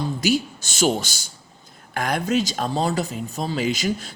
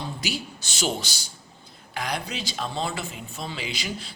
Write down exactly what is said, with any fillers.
the source. Average amount of information